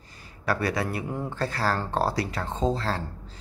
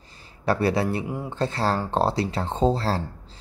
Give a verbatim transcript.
Đặc biệt là những khách hàng có tình trạng khô hàn